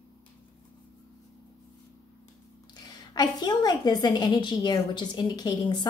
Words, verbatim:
I feel like there's an energy here which is indicating